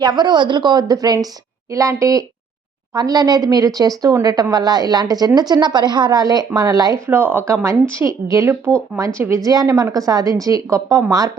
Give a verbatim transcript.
ఎవరు వదులుకోవద్దు ఫ్రెండ్స్. ఇలాంటి పనులు అనేది మీరు చేస్తూ ఉండటం వల్ల ఇలాంటి చిన్న చిన్న పరిహారాలే మన లైఫ్లో ఒక మంచి గెలుపు, మంచి విజయాన్ని మనకు సాధించి గొప్ప మార్పు